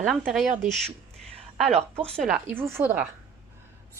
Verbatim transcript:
à l'intérieur des choux. Alors pour cela, il vous faudra